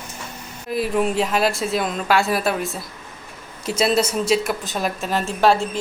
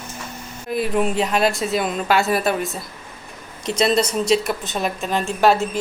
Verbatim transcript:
room की हालत से जे पास न तौरीसे किचन दा समजेट का पुसलक्तना दिब्बा दिब्बी